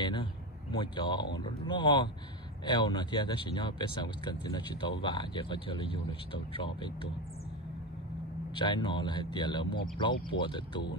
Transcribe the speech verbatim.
nữa mua chó nó lo eo nó thì ta chỉ nhau bé sang cái cần thì nó chỉ tàu vả giờ có chơi lấy dùng nó chỉ tàu trò bên tuồng trái nọ là tiền là mua plau bùa từ tù